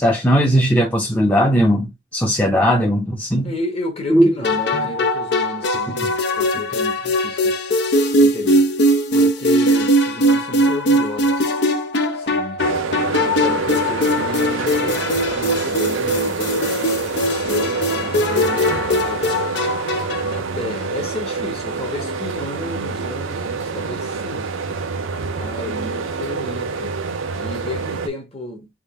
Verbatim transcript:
Você acha que não existiria a possibilidade de uma sociedade, alguma coisa assim? Eu, eu creio que não, né? Ainda que os humanos são muito difíceis de entender. Porque os humanos são muito orgulhosos. É, essa é difícil, talvez que não, talvez sim. Aí, e ver que o tempo